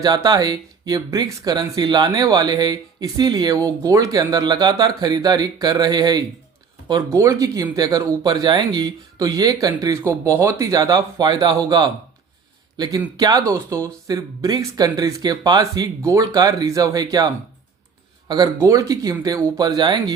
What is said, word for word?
जाता है ये ब्रिक्स करेंसी लाने वाले हैं, इसीलिए वो गोल्ड के अंदर लगातार खरीदारी कर रहे हैं। और गोल्ड की कीमतें अगर ऊपर जाएंगी तो ये कंट्रीज को बहुत ही ज़्यादा फायदा होगा। लेकिन क्या दोस्तों सिर्फ ब्रिक्स कंट्रीज के पास ही गोल्ड का रिजर्व है क्या? अगर गोल्ड की कीमतें ऊपर जाएंगी